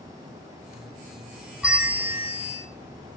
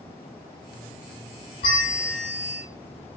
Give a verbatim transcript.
(no speech)